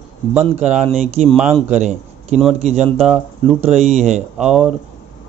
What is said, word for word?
बंद कराने की मांग करें। किन्नौर की जनता लुट रही है और